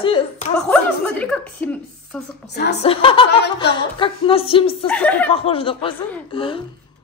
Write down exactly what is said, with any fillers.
Похоже, смотри, как сосок похож. Как на семь сосок похож, да,